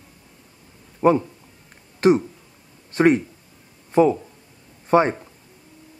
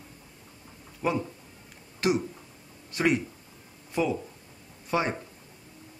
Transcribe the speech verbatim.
One, two, three, four, five.